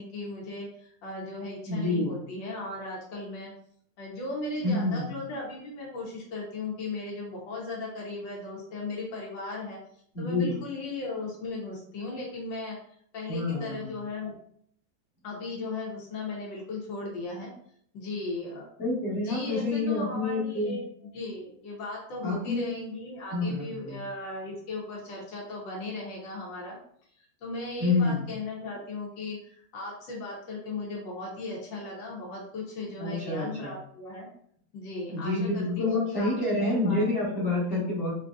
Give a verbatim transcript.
की मुझे अ, जो है इच्छा नहीं जी। होती है और आजकल मैं अ, जो मेरे ज़्यादा हुँ। क्लोज़ है अभी भी मैं कोशिश करती हूँ कि मेरे जो बहुत ज़्यादा करीब है दोस्त है, मेरे परिवार है, तो मैं जी। बिल्कुल ही उसमें घुसती हूँ। लेकिन मैं पहले की तरह हाँ। जो है अभी जो है घुसना मैंने बिल्कुल छोड़ दिया है। जी अ, सही कह रहे हैं आप। जी वैसे ऐसे ये तो अपनी हमारी एक ये जी, ये बात तो होती आपने रहेंगी, हाँ, आगे हाँ, भी हाँ। अ, इसके ऊपर चर्चा तो बने रहेगा हमारा। तो मैं यही बात हुँ। कहना चाहती हूँ कि आपसे बात करके मुझे बहुत ही अच्छा लगा, बहुत कुछ जो है अच्छा, ज्ञान अच्छा। प्राप्त हुआ है। जी, जी, आशा जी, करती बिल्कुल हूँ आप कि सही कह आपसे रहे हैं। मैं मुझे बात भी आपसे बात करके बहुत